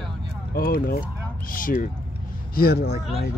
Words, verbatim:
Oh no, shoot. He had it like right